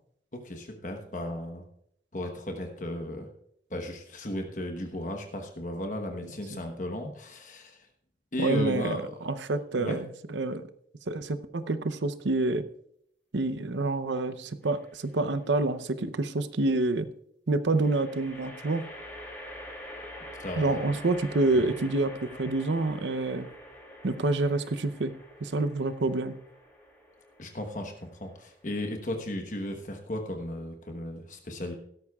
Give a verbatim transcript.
Ok, super. Bah, pour être honnête, euh, bah, je te souhaite euh, du courage parce que bah, voilà, la médecine, c'est un peu long. Et Oui, euh, mais euh, bah, en fait, euh, ouais. c'est euh, c'est- c'est pas quelque chose qui est, qui, genre, euh, c'est pas, c'est pas un talent, c'est quelque chose qui est, qui n'est pas donné à tout le monde, tu vois. Genre, en Ça, soi, tu peux étudier à peu près douze ans et ne pas gérer ce que tu fais. C'est ça le vrai problème. je comprends, je comprends. Et, et toi, tu, tu veux faire quoi comme, euh, comme euh, spécialité?